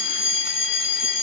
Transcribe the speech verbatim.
(no speech)